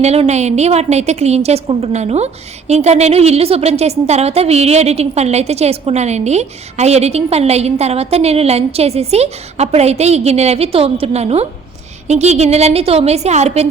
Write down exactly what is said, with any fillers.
గిన్నెలు ఉన్నాయండి, వాటిని అయితే క్లీన్ చేసుకుంటున్నాను. ఇంకా నేను ఇల్లు శుభ్రం చేసిన తర్వాత వీడియో ఎడిటింగ్ పనులు అయితే చేసుకున్నానండి. ఆ ఎడిటింగ్ పనులు అయిన తర్వాత నేను లంచ్ చేసేసి అప్పుడైతే ఈ గిన్నెలు అవి తోముతున్నాను. ఇంక ఈ గిన్నెలన్నీ తోమేసి ఆరిపోయిన